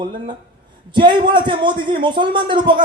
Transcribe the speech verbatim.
বললেন না, যেই বলেছে মোদিজি মুসলমানদের উপকার